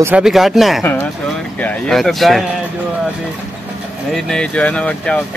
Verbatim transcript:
दूसरा भी काटना है। हाँ, तो और क्या, ये अच्छा। तो गाय है जो अभी नई नई जो है ना वो क्या